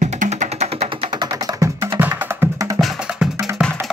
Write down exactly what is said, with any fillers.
(no speech)